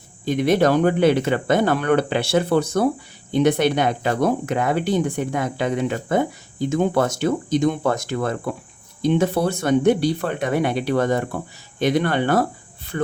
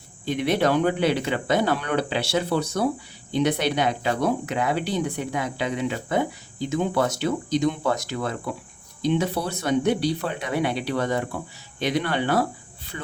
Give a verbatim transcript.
இதுவே டவுன்வர்டில் எடுக்கிறப்ப நம்மளோட ப்ரெஷர் ஃபோர்ஸும் இந்த சைடு தான் ஆக்ட் ஆகும், கிராவிட்டி இந்த சைடு தான் ஆக்ட் ஆகுதுன்றப்ப இதுவும் பாசிட்டிவ் இதுவும் பாசிட்டிவாக இருக்கும். இந்த ஃபோர்ஸ் வந்து டிஃபால்ட்டாகவே நெகட்டிவாக தான் இருக்கும். எதனால்னா